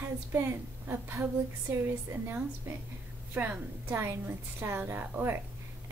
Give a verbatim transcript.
has been a public service announcement from dine with style dot org.